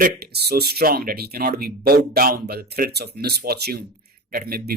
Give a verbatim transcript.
spirit is so strong that he cannot be bowed down by the threats of misfortune that may be